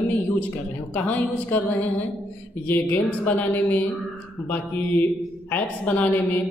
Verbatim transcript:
में यूज कर रहे हो। कहाँ यूज कर रहे हैं? ये गेम्स बनाने में, बाकी ऐप्स बनाने में,